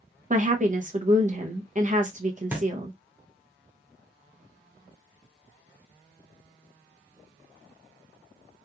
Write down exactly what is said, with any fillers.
My happiness would wound him, and has to be concealed.